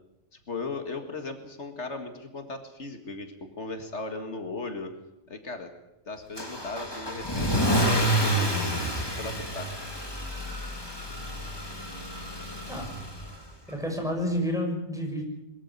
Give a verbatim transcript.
Tipo, eu, eu, por exemplo, sou um cara muito de contato físico, e, tipo, conversar olhando no olho. Aí, cara, as coisas mudaram assim de repente, isso ficou lá por trás. Ah, é que as chamadas deveriam, devi-